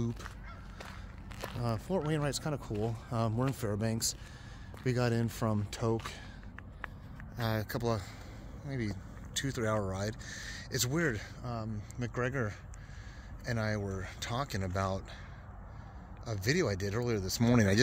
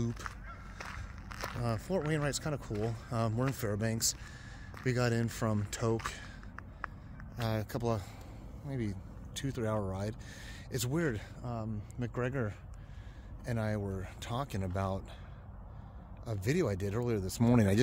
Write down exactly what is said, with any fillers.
Uh, Fort Wainwright's kind of cool. Um, we're in Fairbanks. We got in from Tok, uh, a couple of, maybe two, three hour ride. It's weird. Um, McGregor and I were talking about a video I did earlier this morning. I just